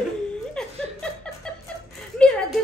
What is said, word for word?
मेरा दिल